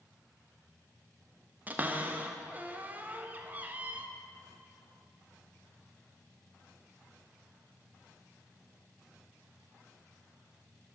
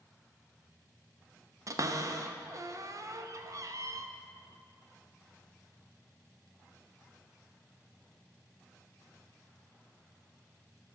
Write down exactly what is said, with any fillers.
(no speech)